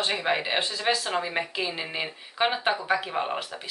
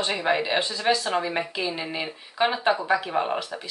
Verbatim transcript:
Tosi hyvä idea. Jos se vessan ovi mene kiinni, niin kannattaa kun väkivallalla sitä pistää.